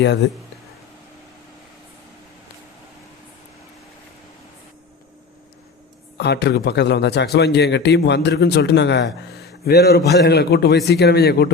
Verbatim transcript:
முடியாது. ஆற்றுக்கு பக்கத்தில் வந்தாச்சு. ஆக்சுவலாக இங்கே எங்கள் டீம் வந்திருக்குன்னு சொல்லிட்டு நாங்கள் வேற ஒரு பாதைகளை கூட்டு போய் சீக்கிரமே இங்கே கூட்டு